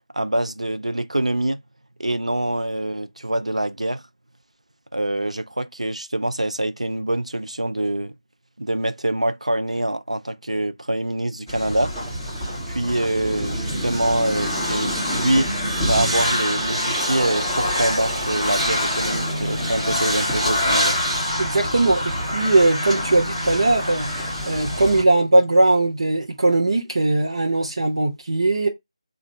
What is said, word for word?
à base de, de l'économie et non, euh, tu vois, de la guerre. Euh, je crois que justement, ça, ça a été une bonne solution de, de mettre Mark Carney en, en tant que Premier ministre du Canada. Puis, euh, justement, euh, lui va avoir le souci euh, pour combattre la guerre économique au travers de la Exactement. Et puis, euh, comme tu as dit tout à l'heure, euh, comme il a un background euh, économique, euh, un ancien banquier,